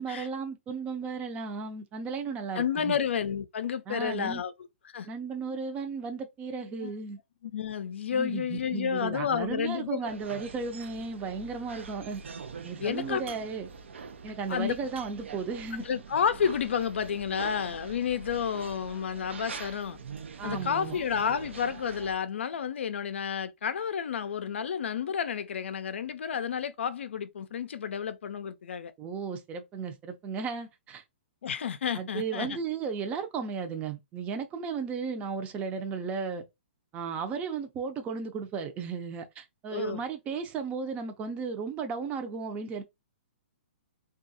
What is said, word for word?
வரலாம், துன்பம் வரலாம். அந்த லைனும் நல்லாருக்கும். நண்பன் ஒருவன் பங்கு ஆ நண் பெறலாம். நண்பன் ஒருவன் வந்த பிறகு. ஐய்யய்யய்யோ! அதுவும் அவங்க அருமையா ரெண்டு இருக்குங்க. பேரும் அந்த வரிகளுமே பயங்கரமா இருக்கும். நீங்க எனக்கு சொல்லும்போதே எனக்கு அந்த அந்த வரிகள் தான் வந்து போது. அதுல காஃபி குடிப்பாங்க பார்த்தீங்களா? வினீத்தும் அந்த அப்பாஸ் சாரும். அந்த ஆமாமா. காஃபியோட ஆவி பறக்கும் அதுல. அதனால வந்து என்னுடைய நான் கணவர நான் ஒரு நல்ல நண்பரா நெனைக்கிறேங்க. நாங்க ரெண்டு பேரும் அதனாலேயே காஃபி குடிப்போம். ஃப்ரெண்ட்ஷிப்ப டெவலப் பண்ணுங்கிறதுக்காக. ஓ! சிறப்புங்க, சிறப்புங்க. அது வந்து எல்லாருக்கும் அமையாதுங்க. எனக்குமே வந்து நான் ஒரு சில நேரங்கள்ல ஆ அவரே வந்து போட்டு கொண்டு வந்து குடுப்பாரு. ஒரு ஓ! மாரி பேசம்போது நமக்கு வந்து ரொம்ப டவுனா இருக்கும் அப்படின்னு